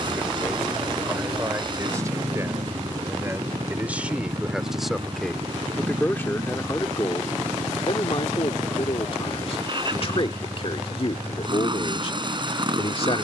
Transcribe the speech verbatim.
butterfly is too thin, and then it is she who has to suffocate. But the grocer had a heart of gold, ever mindful of good old times, a trait that carried youth for old age, when he sat